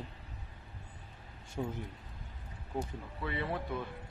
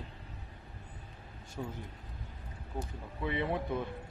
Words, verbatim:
Sorri, confirma, com o motor.